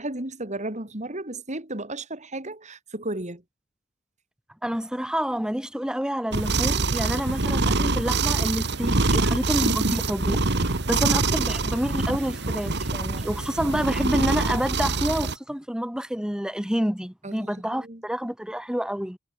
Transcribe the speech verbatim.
دي نفسي أجرّبها في مرّة، بس هي بتبقى أشهر حاجة في كوريا. أنا الصراحة ما ليش تُقل أوي على اللحوم، يعني أنا مثلًا أكلة اللحمة الsteak الحاجات البسيطة دي، بس أنا أكتر باح باميل أوي للفراخ يعني، وخصوصًا بقى باحب إن أنا أبدّع فيها وخصوصًا في المطبخ ال الهندي، بيبدّعوا في الله! الفراخ بطريقة حلوة أوي.